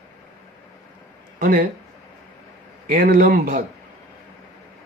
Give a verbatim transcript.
અને એન લંબ ભાગ